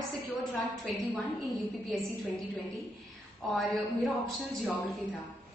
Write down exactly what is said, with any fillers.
secured rank twenty-one in U P P S C twenty twenty और मेरा optional geography था।